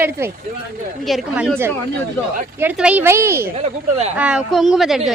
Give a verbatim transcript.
எடுத்து வை. இங்க இருக்கு மஞ்சள் எடுத்து வை வை குங்குமத்தை எடுத்து வை.